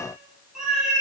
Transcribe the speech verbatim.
(no speech)